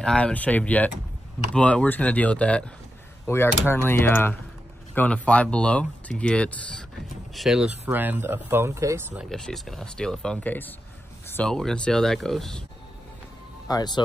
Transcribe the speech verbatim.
I haven't shaved yet, but we're just gonna deal with that. We are currently uh, going to Five Below to get Shayla's friend a phone case, and I guess she's gonna steal a phone case. So we're gonna see how that goes. All right, so